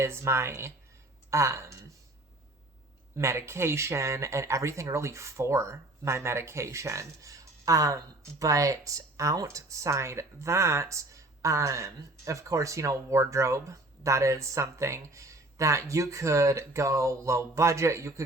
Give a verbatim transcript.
is my um, medication and everything really for my medication. Um, but outside that, um, of course, you know, wardrobe, that is something that you could go low budget. You could